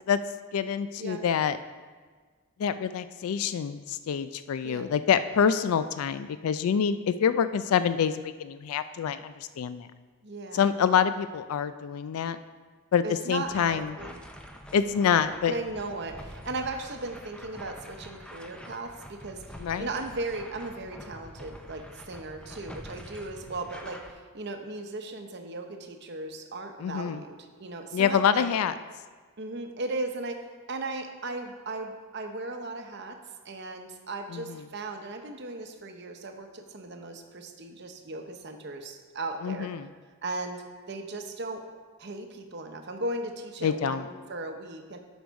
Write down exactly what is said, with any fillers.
let's get into Yeah. that that relaxation stage for you, Yeah. like that personal time, because you need if you're working seven days a week and you have to, I understand that. Yeah. Some a lot of people are doing that, but at the It's same not time, healthy. it's not, but I know it. And I've actually been thinking about switching career paths because, you know, right? I'm very I'm a very talented like singer too, which I do as well, but like, you know, musicians and yoga teachers aren't Mhm. valued. You know, You some have a of lot of them hats. Mhm, it is, and I and I I I I wear a lot of hats, and I've just Mhm. found and I've been doing this for years. I've worked at some of the most prestigious yoga centers out there, Mhm. and they just don't pay people enough. I'm going to teach They at don't. one for a week, and